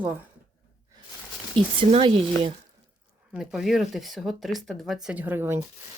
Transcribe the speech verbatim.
І ціна її, не повірите, всього триста двадцять гривень.